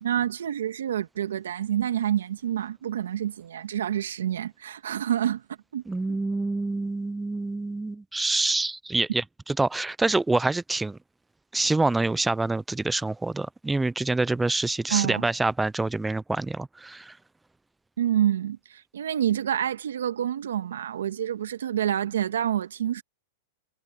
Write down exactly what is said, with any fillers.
那确实是有这个担心，但你还年轻嘛，不可能是几年，至少是十年。嗯，是也也不知道，但是我还是挺希望能有下班能有自己的生活的，因为之前在这边实习，四点半哦，下班之后就没人管你了。嗯，因为你这个 I T 这个工种嘛，我其实不是特别了解，但我听说。